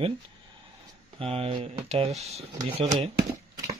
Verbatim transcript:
এটার ভিতরে